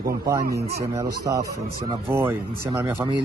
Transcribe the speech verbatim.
compagni, insieme allo staff, insieme a voi, insieme alla mia famiglia.